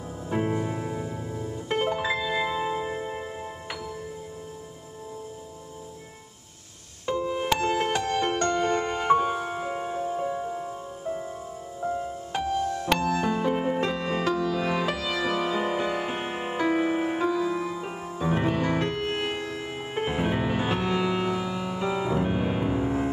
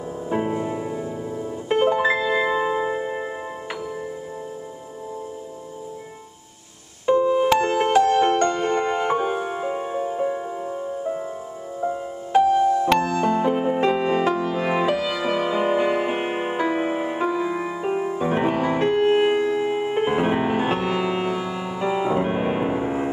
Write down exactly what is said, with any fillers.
(no speech)